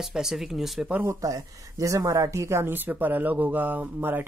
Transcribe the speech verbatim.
Specific newspaper होता है। जैसे मराठी का न्यूज़पेपर अलग होगा, मराठी